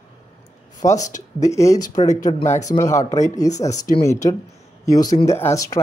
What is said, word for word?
First, the age predicted maximal heart rate is estimated using the ASTRA